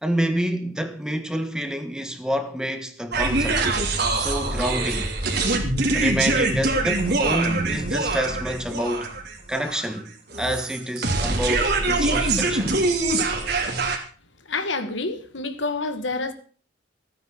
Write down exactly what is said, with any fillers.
And maybe that mutual feeling is what makes the concerts so grounding, with reminding D J us that home is just as much about connection as it is about Killing the ones and introspection. twos out there. I agree because there is